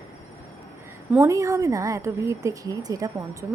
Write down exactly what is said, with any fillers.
মনেই হবে না এত ভিড় দেখে যে এটা পঞ্চমী